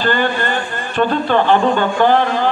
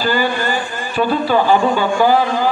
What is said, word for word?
চতুর্থ আবু বকর